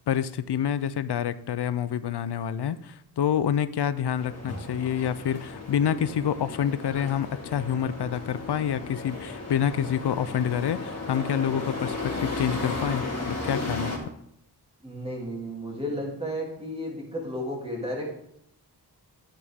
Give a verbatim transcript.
परिस्थिति में जैसे डायरेक्टर या मूवी बनाने वाले हैं, तो उन्हें क्या ध्यान रखना चाहिए, या फिर बिना किसी को ऑफेंड करे हम अच्छा ह्यूमर पैदा कर पाएँ, या किसी बिना किसी को ऑफेंड करे हम क्या लोगों का पर्सपेक्टिव चेंज कर पाएँ? क्या ख्याल है आपका? नहीं, नहीं, नहीं, मुझे लगता है कि ये दिक्कत लोगों की है डायरेक्ट